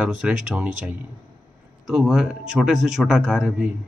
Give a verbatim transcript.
सर्वश्रेष्ठ होनी चाहिए। तो वह छोटे से छोटा कार्य भी